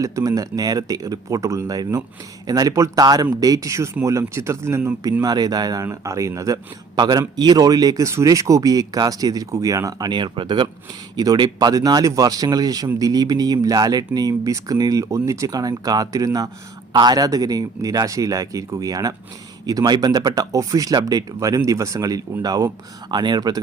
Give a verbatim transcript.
എത്തുമെന്ന് നേരത്തെ റിപ്പോർട്ടുകളുണ്ടായിരുന്നു. എന്നാൽ ഇപ്പോൾ താരം ഡേറ്റ് ഇഷ്യൂസ് മൂലം ചിത്രത്തിൽ നിന്നും പിന്മാറിയതായാണ് അറിയുന്നത്. പകരം ഈ റോളിലേക്ക് സുരേഷ് ഗോപിയെ കാസ്റ്റ് ചെയ്തിരിക്കുകയാണ് അണിയർ പ്രവർത്തകർ. ഇതോടെ പതിനാല് വർഷങ്ങൾക്ക് ശേഷം ദിലീപിനെയും ലാലേട്ടനെയും ബിഗ് സ്ക്രീനിൽ ഒന്നിച്ച് കാണാൻ കാത്തിരുന്ന ആരാധകരെയും നിരാശയിലാക്കിയിരിക്കുകയാണ്. ഇതുമായി ബന്ധപ്പെട്ട ഒഫീഷ്യൽ അപ്ഡേറ്റ് വരും ദിവസങ്ങളിൽ ഉണ്ടാവും. അണിയർ പ്രവർത്തകർ